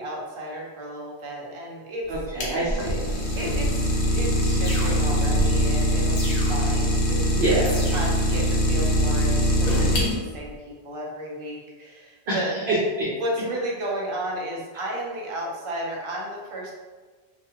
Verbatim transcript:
outsider for a little bit, and it's Okay, I see. it it's it's shifting already, and it'll be fine because Yeah. I'm getting a feel for it because it is the same people every week. The I see. what's really going on is I am the outsider, I'm the pers